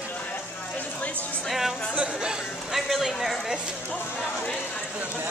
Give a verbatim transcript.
I'm really nervous.